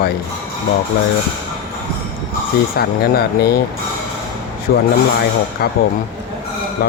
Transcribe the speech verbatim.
บอกเลยสีสันขนาดนี้ชวนน้ำลายหกครับผมเรา